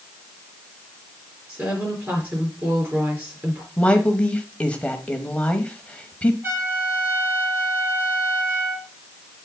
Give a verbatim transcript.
Serve on a platter with boiled rice. And my belief is that in life, people